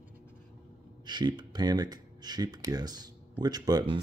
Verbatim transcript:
sheep panic, sheep guess, which button